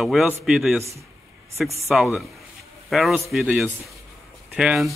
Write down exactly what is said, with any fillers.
Wheel speed is six thousand. Barrel speed is ten